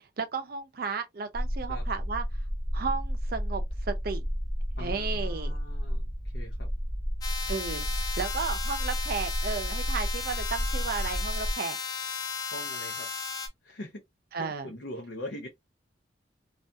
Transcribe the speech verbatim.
แล้วก็ห้องพระ เราตั้งชื่อครห้องัพระว่า "ห้องสงบสติ" อา เฮ้ โอเคครับ เออ แล้วก็ห้องรับแขก เออ ให้ทายซิว่าเราตั้งชื่อว่าอะไร ห้องรับแขก? ห้องอะไรครับ? เห้องศูนย์ออ รวม หรือว่ายังไง?